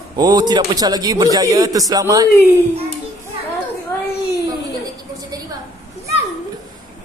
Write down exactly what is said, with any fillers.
Oh, tidak pecah lagi, berjaya, terselamat.